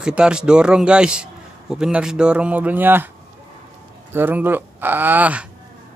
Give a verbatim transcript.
Kita harus dorong guys. Upin harus dorong mobilnya. Dorong dulu. Ah.